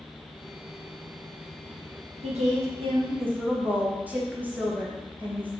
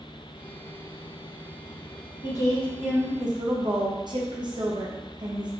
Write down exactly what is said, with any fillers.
He gave him his little bowl tipped with silver, and his